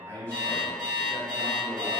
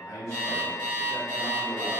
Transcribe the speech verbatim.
I know that God will